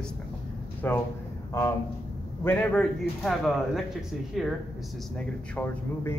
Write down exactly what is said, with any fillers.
system. So um, whenever you have uh, electricity here, this is negative charge moving.